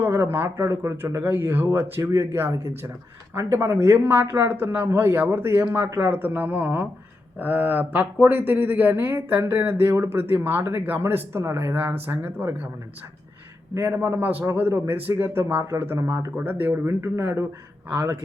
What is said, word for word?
ఒకరు మాట్లాడుకొనిచుండగా యెహోవా చెవియొగ్గి ఆలకించెను. అంటే మనం ఏం మాట్లాడుతున్నామో, ఎవరితో ఏం మాట్లాడుతున్నామో పక్కోడికి తెలియదు, కానీ తండ్రి అయిన దేవుడు ప్రతి మాటని గమనిస్తున్నాడు ఆయన అనే సంగతి మనం గమనించాలి. నేను మన మా సహోదరు మెర్సీ గారితో మాట్లాడుతున్న మాట కూడా దేవుడు వింటున్నాడు, ఆలకి